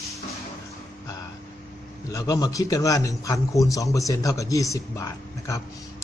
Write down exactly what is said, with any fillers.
เราก็มาคิดกันว่า หนึ่งพัน คูณ สองเปอร์เซ็นต์ เท่ากับยี่สิบบาทนะครับ